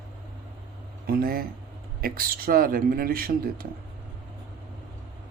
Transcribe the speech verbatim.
उन्हें extra remuneration देते हैं।